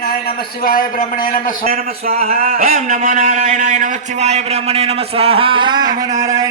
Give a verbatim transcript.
नमः शिवाय ब्रह्मणे नमः स्वाहा नमो नारायणाय नमः शिवाय ब्रह्मणे नमः स्वाहा नमो नारायण